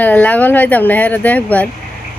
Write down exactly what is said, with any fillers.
লাগল হইতাম না, হ্যাঁ দেখবার